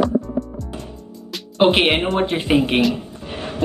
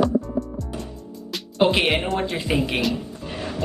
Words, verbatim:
Okay, I know what you're thinking.